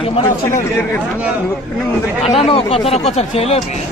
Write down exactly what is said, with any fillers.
ఒక్కసారి ఒక్కసారి చేయలేదు.